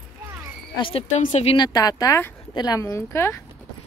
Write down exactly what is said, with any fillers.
Așteptăm să vină tata de la muncă